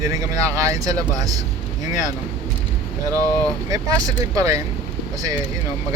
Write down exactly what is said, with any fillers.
Hindi rin kami nakakain sa labas. Yun nga, no? Pero may positive pa rin. Kasi, you know, mag